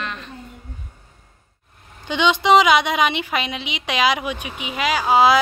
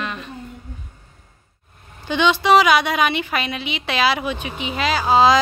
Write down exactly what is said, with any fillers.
तो दोस्तों राधा रानी फाइनली तैयार हो चुकी है और